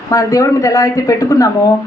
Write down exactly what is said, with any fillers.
మన దేవుడి మీద ఎలా అయితే పెట్టుకున్నామో